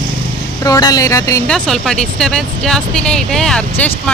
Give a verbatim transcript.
ರೋಡಲ್ಲಿ ಇರೋದ್ರಿಂದ ಸ್ವಲ್ಪ ಡಿಸ್ಟರ್ಬೆನ್ಸ್ ಜಾಸ್ತಿನೇ ಇದೆ, ಅಡ್ಜಸ್ಟ್